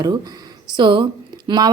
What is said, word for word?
so మా